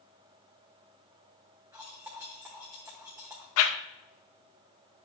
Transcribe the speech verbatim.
(no speech)